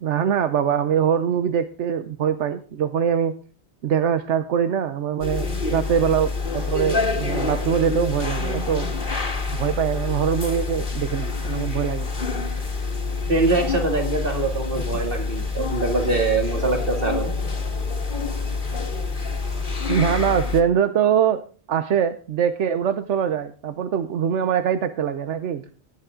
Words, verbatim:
না না বাবা, আমি হরর মুভি দেখতে ভয় পাই। যখনই আমি দেখা স্টার্ট করি না, আমার মানে রাতের বেলা, তারপরে মানে বাথরুমে যেতেও ভয় লাগে, এত ভয় পাই আমি হরর মুভি দেখি না, আমার খুব ভয় লাগে। ফ্রেন্ডরা একসাথে দেখবে তাহলে তো আমার ভয় লাগবে, তখন দেখবো যে মজা লাগতেছে আরো। না না, ফ্রেন্ডরা তো আসে, দেখে ওরা তো চলে যায়, তারপরে তো রুমে আমার একাই থাকতে লাগে নাকি।